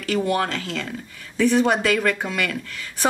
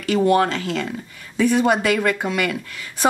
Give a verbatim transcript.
iguana hand. This is what they recommend. So